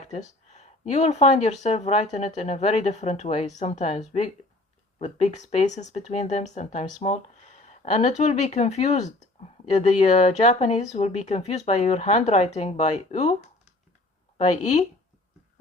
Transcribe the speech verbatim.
practice, you will find yourself writing it in a very different way, sometimes big, with big spaces between them, sometimes small, and it will be confused. The uh, Japanese will be confused by your handwriting by U, by E,